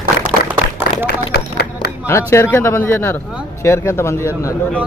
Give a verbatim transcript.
చైర్కి ఎంత మంది చేరినారు? చైర్కి ఎంత మంది చేరినారు?